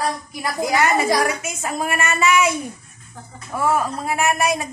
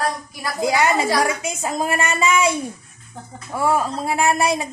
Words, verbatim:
Ang kinakuha. Diyan, nag-marites ang mga nanay. Oh, ang mga nanay nag